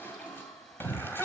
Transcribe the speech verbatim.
(no speech)